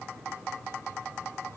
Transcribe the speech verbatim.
(no speech)